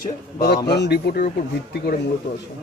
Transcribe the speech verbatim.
কোন রিপোর্টের উপর ভিত্তি করে মূলত আছে?